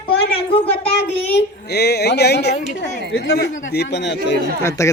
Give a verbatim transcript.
ನಂಗೂ ಗೊತ್ತಾಗ್ಲಿ.